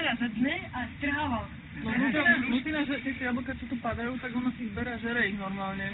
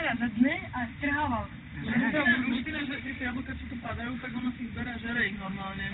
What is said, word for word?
Vezme a strhával. Musí, že ty jablka, čo tu padajú, tak ona si ich bere a žere ich normálne.